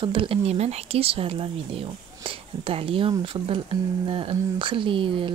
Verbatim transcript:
نفضل اني ما نحكيش في هذه الفيديو نتاع اليوم. نفضل ان نخلي